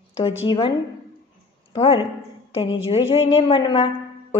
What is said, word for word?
તો જીવનભર તેને જોઈ જોઈને મનમાં